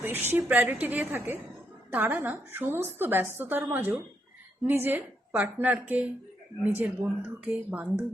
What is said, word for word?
বেশি প্রায়োরিটি দিয়ে থাকে তারা না সমস্ত ব্যস্ততার মাঝেও নিজের পার্টনারকে, নিজের বন্ধুকে, বান্ধবী